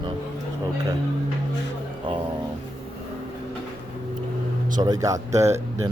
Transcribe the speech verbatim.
Okay. Um, so they got that. Then